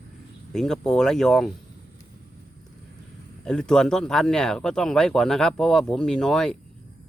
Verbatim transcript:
สิงคโปร์ระยองส่วนต้นพันธุ์เนี่ยก็ต้องไว้ก่อนนะครับเพราะว่าผมมีน้อย